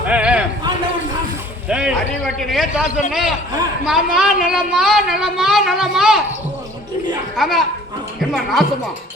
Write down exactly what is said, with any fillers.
அறிவட்டினே தாசன்னா மாமா நலமா நலமா நலமா ஆமா என்ன நாசமா